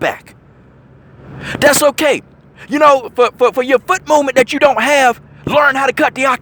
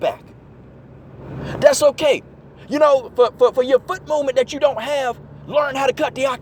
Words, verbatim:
back. That's okay. You know, for, for, for your foot movement that you don't have, learn how to cut the